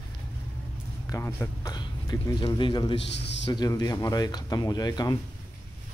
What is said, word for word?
कहाँ तक, कितनी जल्दी जल्दी से जल्दी हमारा ये ख़त्म हो जाए काम।